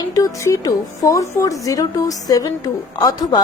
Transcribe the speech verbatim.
nine two three two four four zero two seven two অথবা